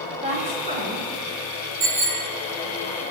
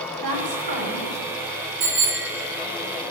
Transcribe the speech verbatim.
That's fun.